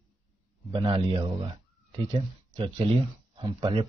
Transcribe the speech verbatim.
बना लिया होगा। ठीक है, तो चलिए हम पहले